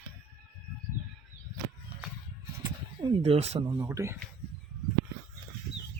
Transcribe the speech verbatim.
దేవస్థానం ఉంది ఒకటి.